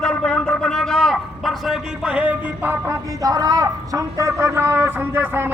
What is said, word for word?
बवंडर बनेगा, बरसेगी बहेगी पापों की धारा। सुनते तो जाओ संदेशा।